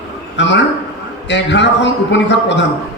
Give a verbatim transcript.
আমাৰ এঘাৰখন উপনিষদ প্ৰধান